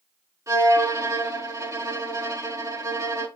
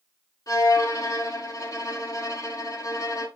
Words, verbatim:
(no speech)